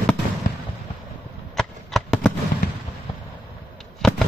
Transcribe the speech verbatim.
(no speech)